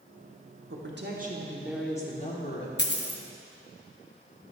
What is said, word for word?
For protection, he varies the number of